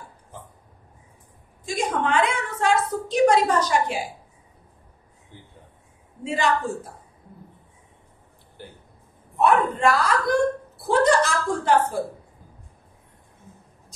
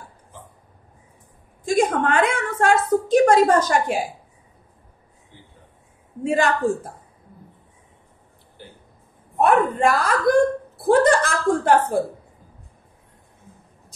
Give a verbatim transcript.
क्योंकि हमारे अनुसार सुख की परिभाषा क्या है? निराकुलता। और राग खुद आकुलता स्वरूप।